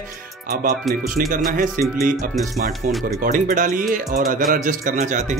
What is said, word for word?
अब आपने कुछ नहीं करना है, सिंपली अपने स्मार्टफोन को रिकॉर्डिंग पे डालिए और अगर एडजस्ट करना चाहते हैं